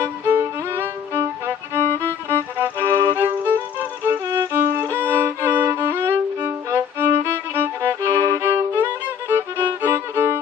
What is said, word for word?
(no speech)